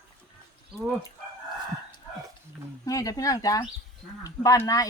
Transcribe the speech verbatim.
นี่จะพี่น้องจ้าบ้านนา